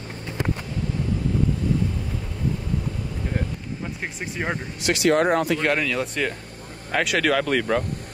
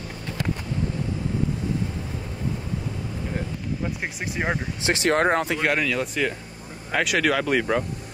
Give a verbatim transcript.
Let's kick sixty yarder. sixty yarder? I don't think you got it in you. Let's see it. Actually, I do. I believe, bro.